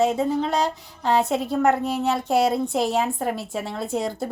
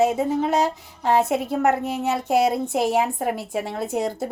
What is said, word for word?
അതായത് നിങ്ങൾ ശരിക്കും പറഞ്ഞു കഴിഞ്ഞാൽ കെയറിങ് ചെയ്യാൻ ശ്രമിച്ച, നിങ്ങൾ ചേർത്ത്